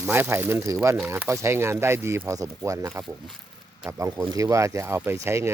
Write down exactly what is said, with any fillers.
ไม้ไผ่มันถือว่าหนาก็ใช้งานได้ดีพอสมควรนะครับผมกับบางคนที่ว่าจะเอาไปใช้งาน